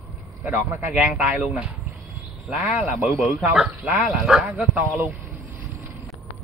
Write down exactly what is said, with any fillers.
Cái đọt nó cả gang tay luôn nè. Lá là bự bự không, lá là lá rất to luôn.